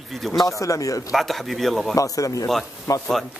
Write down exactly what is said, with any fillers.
الفيديو. مع السلامه يا ابني. بعته حبيبي، يلا باي. مع السلامه يا ابني. مع السلامه.